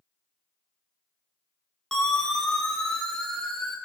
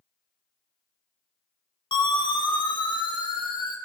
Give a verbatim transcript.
(no speech)